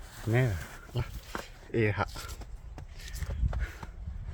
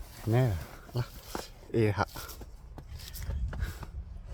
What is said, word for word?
Nee, lah, iya.